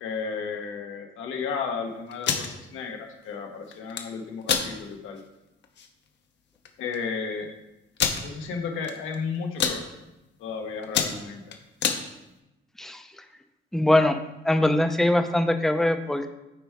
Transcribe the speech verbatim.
que está ligada al tema de las cosas negras que aparecieron en el último capítulo y tal. Eh, yo siento que hay mucho que ver todavía realmente. Bueno, en verdad sí hay bastante que ver porque